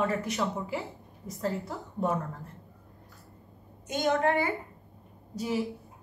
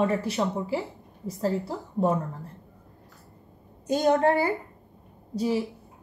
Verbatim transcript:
অর্ডারটি সম্পর্কে বিস্তারিত বর্ণনা দেন। এই অর্ডারের যে